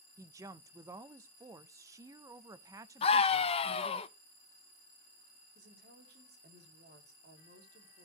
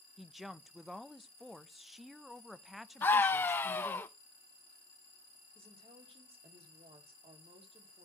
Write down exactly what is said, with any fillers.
He jumped with all his force sheer over a patch of bushes into the... His intelligence and his wants are most important.